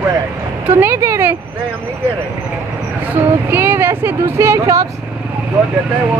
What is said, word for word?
तो नहीं दे रहे? नहीं, हम नहीं दे रहे। सो के वैसे दूसरे शॉप्स जो देते हैं वो